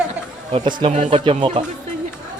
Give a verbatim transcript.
O, tas lumungkot yung mukha.